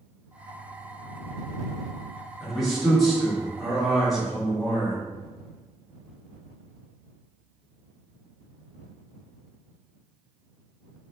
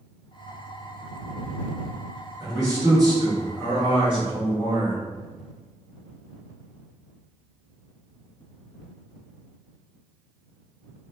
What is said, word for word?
And we stood still, our eyes upon the wire.